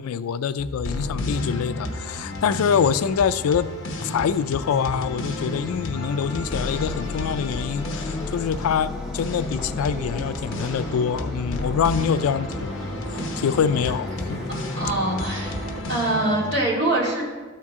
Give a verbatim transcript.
美国的这个影响力之类的。但是我现在学了法语之后啊，我就觉得英语能流行起来的一个很重要的原因，就是它真的比其他语言要简单的多。嗯，我不知道你有这样的体会没有？哦，呃，对，如果是